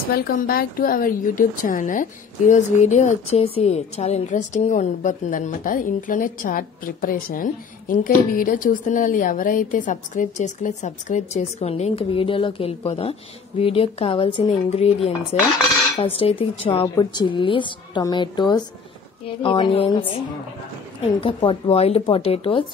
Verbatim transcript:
Welcome back to our YouTube channel. ఈరోజు video వచ్చేసి చాలా ఇంట్రెస్టింగ్ గా ఉండబోతుంది అనమాట. ఇంట్లోనే చాట్ ప్రిపరేషన్. ఇంకా ఈ వీడియో చూస్తున్న వాళ్ళు ఎవరైతే సబ్స్క్రైబ్ చేసుకోలేదు సబ్స్క్రైబ్ చేసుకోండి. ఇంకా వీడియోలోకి వెళ్ళిపోదాం. వీడియోకి కావాల్సిన ఇంగ్రీడియంట్స్ ఫస్ట్ అయితే చాప్డ్ చిల్లీస్, టొమాటోస్, ఆనియన్స్, ఇంకా బాయిల్డ్ పొటాటోస్,